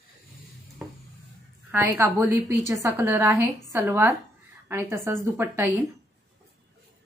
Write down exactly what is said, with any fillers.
हा एक अबोली पीच असा कलर आहे सलवार आणि तसाच दुपट्टा येईल।